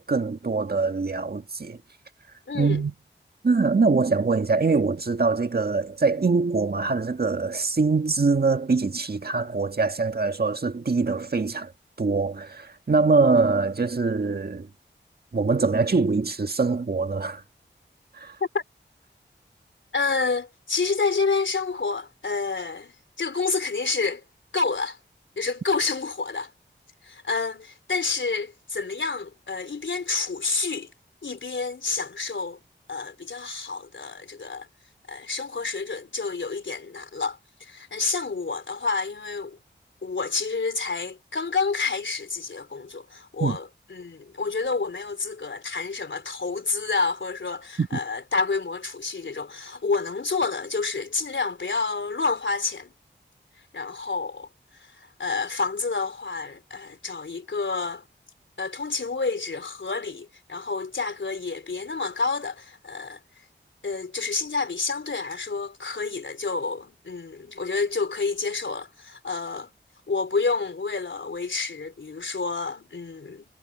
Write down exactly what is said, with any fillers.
更多的了解。嗯，嗯，那那我想问一下，因为我知道这个在英国嘛，它的这个薪资呢，比起其他国家相对来说是低的非常多。那么就是我们怎么样去维持生活呢？呃，其实在这边生活，呃，这个工资肯定是够了，也是够生活的。嗯，但是怎么样？呃，一边储蓄，一边享受呃比较好的这个呃生活水准，就有一点难了。呃，像我的话，因为我其实才刚刚开始自己的工作，嗯我嗯，我觉得我没有资格谈什么投资啊，或者说呃大规模储蓄这种。我能做的就是尽量不要乱花钱，然后。呃，房子的话，呃，找一个呃通勤位置合理，然后价格也别那么高的，呃呃，就是性价比相对来说可以的就，嗯，我觉得就可以接受了。呃，我不用为了维持，比如说，嗯。